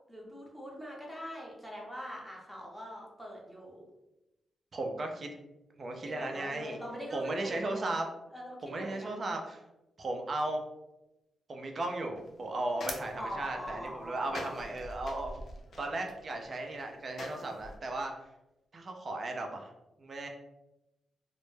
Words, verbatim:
หรือบลูทูธมาก็ได้แสดงว่าอ่ะเขาก็เปิดอยู่ผมก็คิดผมก็คิดอย่างนั้นไงผมไม่ได้ใช้โทรศัพท์ผมไม่ได้ใช้โทรศัพท์ผมเอาผมมีกล้องอยู่ผมเอาไปถ่ายธรรมชาติแต่อันนี้ผมเลยเอาไปทำไมเออเอาตอนแรกอยากใช้นี่นะอยากใช้โทรศัพท์นะแต่ว่าถ้าเขาขอแอร์ดรอปอ่ะไม่ได้